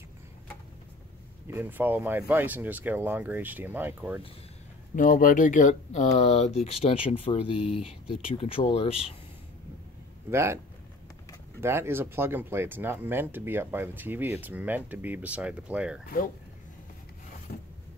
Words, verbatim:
You didn't follow my advice and just get a longer H D M I cord. No, but I did get uh, the extension for the, the two controllers. That that is a plug and play. It's not meant to be up by the T V. It's meant to be beside the player. Nope.